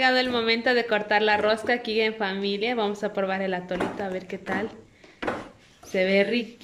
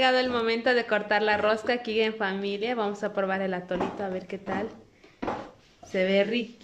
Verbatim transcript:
Ha llegado el momento de cortar la rosca aquí en familia. Vamos a probar el atolito a ver qué tal. Se ve rico.